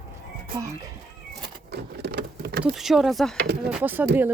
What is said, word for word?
Так. Тут вчора посадили